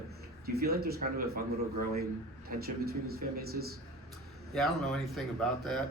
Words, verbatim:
Do you feel like there's kind of a fun little growing tension between these fan bases? Yeah, I don't know anything about that.